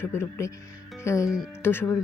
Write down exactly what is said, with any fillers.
তোষকের উপরে তোষকের